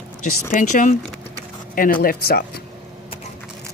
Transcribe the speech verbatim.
Just pinch them and it lifts up.